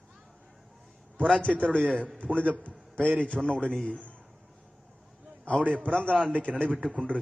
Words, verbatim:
புராட்சித்தருடைய புனித பெயரை சொன்ன உடனே அவருடைய பிறந்த நாள் இன்றைக்கு நடைபெற்றுக் கொண்டிருக்கிறது.